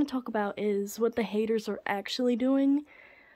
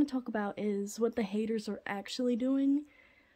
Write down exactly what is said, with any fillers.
to talk about is what the haters are actually doing.